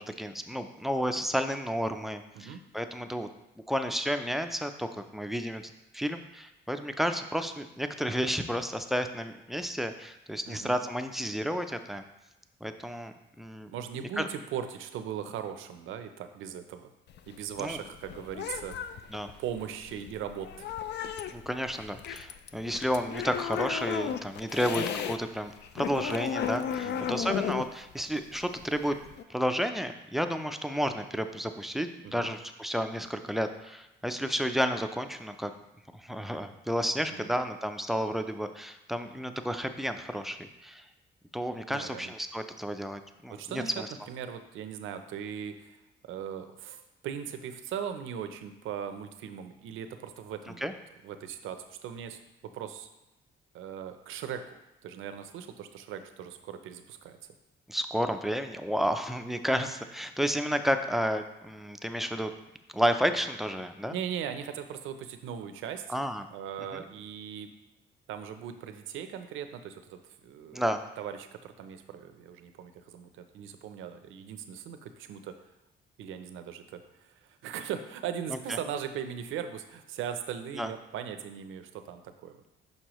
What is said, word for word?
такие, с- ну, новые социальные нормы. Мгм. Поэтому это вот буквально все меняется, то, как мы видим этот фильм. Поэтому, мне кажется, просто некоторые вещи просто оставить на месте, то есть не Мгм. стараться монетизировать это. Поэтому, м, Может, не мне кажется, будете портить, что было хорошим, да, и так без этого? И без ну, ваших, как говорится, да. помощей и работ. Ну, конечно, да. Э, Если он не так хороший, там, не требует какого-то прям продолжения, да. Вот особенно вот, если что-то требует продолжения, я думаю, что можно перезапустить Мгм. даже спустя несколько лет. А если все идеально закончено, как Белоснежка, Мгм. да, она там стала вроде бы, там именно такой хэппи-энд хороший, то, мне кажется, вообще не Да-да-да. стоит этого делать. Ну, Вот что нет насчет, смысла. например, вот, я не знаю, ты, э, в принципе, в целом не очень по мультфильмам, или это просто в этом Окей? вот, в этой ситуации? Потому что у меня есть вопрос, э, к "Шреку". Ты же, наверное, слышал то, что "Шрек" же тоже скоро перезапускается? В скором времени? Вау, мне кажется. То есть именно как, а, м, ты имеешь в виду live action тоже, да? Не-не, они хотят просто выпустить новую часть, А, э, мгм. и там же будет про детей конкретно. То есть вот этот, Да, э, товарищ, который там есть, про я уже не помню, как его зовут, я не запомню, а, единственный сын, как почему-то, или я не знаю даже, это один из окей, персонажей по имени Фергус, все остальные да. я понятия не имею, что там такое.